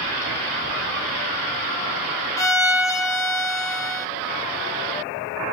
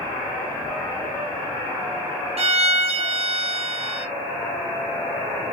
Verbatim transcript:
(no speech)